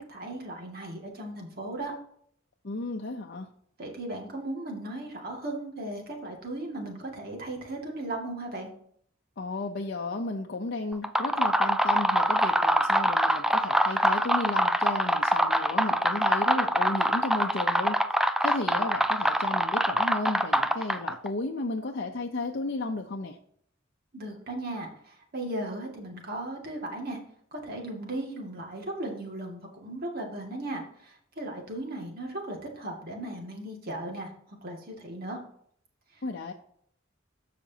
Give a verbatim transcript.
thải loại này ở trong thành phố đó. Ừm, thế hả? Vậy thì bạn có muốn mình nói rõ hơn về các loại túi mà mình có thể thay thế túi ni lông không hả bạn? Ồ, bây giờ á mình cũng đang rất là quan tâm về cái việc làm sao để mà mình có thể thay thế túi ni lông, chứ mình xài nhiều á mình cũng thấy rất là ô nhiễm cho môi trường luôn. Thế thì á bạn có thể cho mình biết rõ hơn về những cái loại túi mà mình có thể thay thế túi ni lông được không nè? Được đó nha. Bây giờ á thì mình có túi vải nè, có thể dùng đi dùng lại rất là nhiều lần và cũng rất là bền đó nha. Cái loại túi này nó rất là thích hợp để mà mang đi chợ nè, hoặc là siêu thị nữa. Đúng rồi đấy.